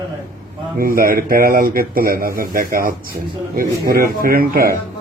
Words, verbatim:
Parallel কেটে তোলেন, আপনার দেখা হচ্ছে উপরের ফ্রেমটা।